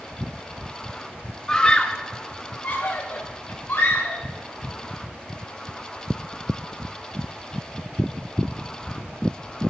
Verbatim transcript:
(no speech)